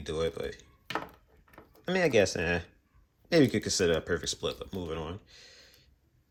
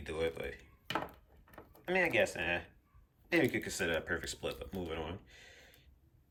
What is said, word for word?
do it, but I mean, I guess, eh. Maybe you could consider a perfect split, but moving on.